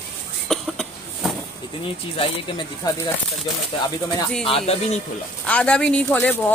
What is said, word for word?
इतनी चीज आई है कि मैं दिखा देगा जो मैं, अभी तो मैंने आधा भी नहीं खोला आधा भी नहीं खोले बहुत